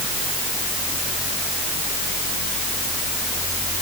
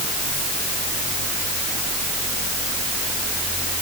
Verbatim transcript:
(no speech)